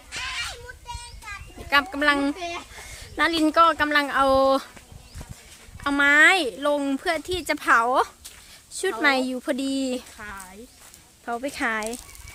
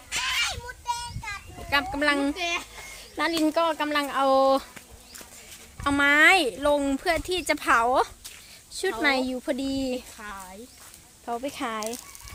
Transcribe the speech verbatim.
กำลังนารินก็กำลังเอาเอาไม้ลงเพื่อที่จะเผาชุดใหม่อยู่พอดีขายเผาไปขาย